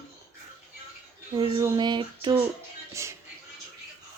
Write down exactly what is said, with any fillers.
রুমে একটু